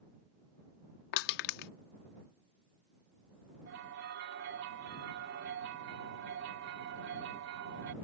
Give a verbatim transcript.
(no speech)